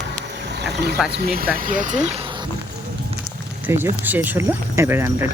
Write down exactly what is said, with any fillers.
এখন পাঁচ মিনিট বাকি আছে, তো এই যে শেষ হলো, এবারে আমরা